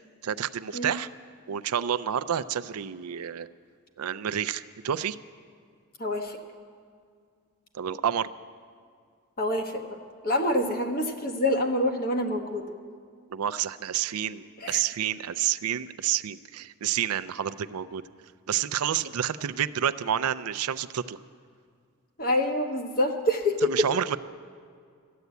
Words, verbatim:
انت هتاخدي المفتاح وان شاء الله النهارده هتسافري المريخ، توافقي؟ هوافق. طب القمر؟ هوافق. القمر ازاي؟ هنسافر ازاي القمر واحنا وانا موجوده؟ لا مؤاخذة، احنا اسفين اسفين اسفين اسفين نسينا ان حضرتك موجودة. بس انت خلاص انت دخلت البيت دلوقتي، معناها ان الشمس بتطلع. ايوه بالظبط. طب مش عمرك ما